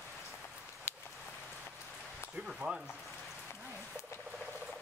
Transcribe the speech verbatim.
Super fun. Nice.